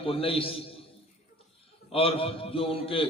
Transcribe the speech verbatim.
उन्नीस और जो उनके